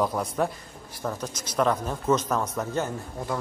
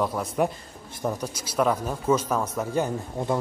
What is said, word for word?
qilasizlar. Shu tarafda chiqish tarafini ham ko'rsataman sizlarga. Endi odam